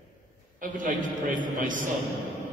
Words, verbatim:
I would like to pray for my son,